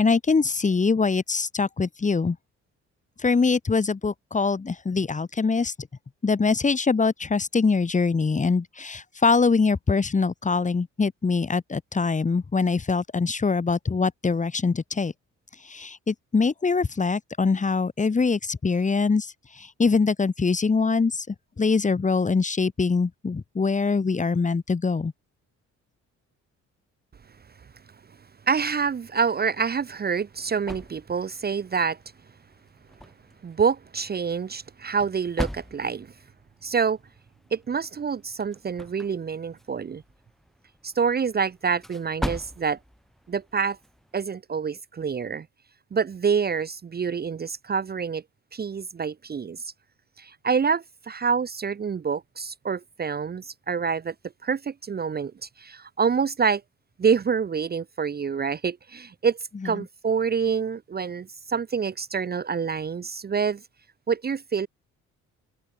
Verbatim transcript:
and I can see why it stuck with you. For me, it was a book called The Alchemist. The message about trusting your journey and following your personal calling hit me at a time when I felt unsure about what direction to take. It made me reflect on how every experience, even the confusing ones, plays a role in shaping where we are meant to go. I have uh, or I have heard so many people say that book changed how they look at life. So it must hold something really meaningful. Stories like that remind us that the path isn't always clear, but there's beauty in discovering it piece by piece. I love how certain books or films arrive at the perfect moment, almost like they were waiting for you, right? It's Mhm. comforting when something external aligns with what you're feeling.